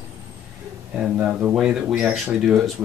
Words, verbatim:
And uh, the way that we actually do it is